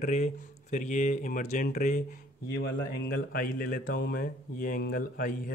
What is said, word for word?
रे, फिर ये इमर्जेंट रे, ये वाला एंगल आई ले लेता हूँ मैं, ये एंगल आई है।